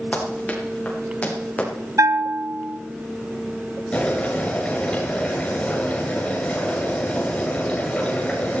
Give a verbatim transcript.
(no speech)